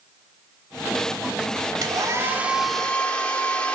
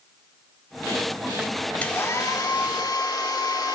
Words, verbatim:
(no speech)